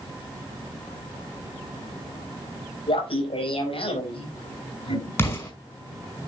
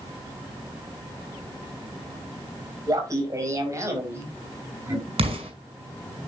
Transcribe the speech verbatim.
Lucky for them, really.